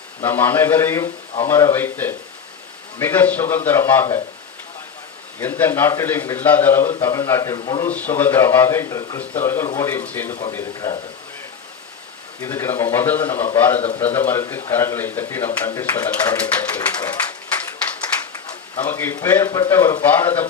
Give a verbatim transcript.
நம் அனைவரையும் அமர வைத்து மிக சுதந்திரமாக எந்த நாட்டிலும் இல்லாத அளவு தமிழ்நாட்டில் முழு சுதந்திரமாக இன்று கிறிஸ்தவர்கள் ஊழியம் செய்து கொண்டிருக்கிறார்கள். இதுக்கு நம்ம முதல்ல நம்ம பாரத பிரதமருக்கு கரங்களை தட்டி நம்ம நன்றி சொல்ல கடமைப்பட்டிருக்கிறோம். நமக்கு இப்பேற்பட்ட ஒரு பாரத